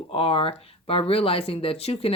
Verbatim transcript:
are by realizing that you can